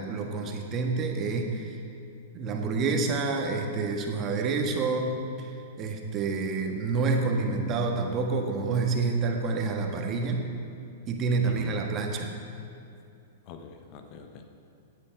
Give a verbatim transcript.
lo consistente es la hamburguesa, este, sus aderezos, este, no es condimentado tampoco, como vos decís, es tal cual es a la parrilla y tiene también a la plancha. Ok, ok, ok.